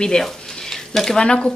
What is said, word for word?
video. Lo que van a ocupar